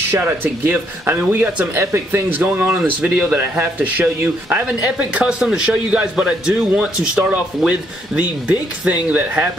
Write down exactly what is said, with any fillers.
shout out to GIF. I mean, we got some epic things going on in this video that I have to show you. I have an epic custom to show you guys, but I do want to start off with the big thing that happened